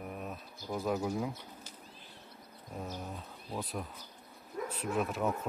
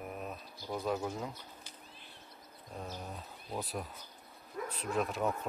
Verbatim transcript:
Roza gülünün o'sha tushib жатырган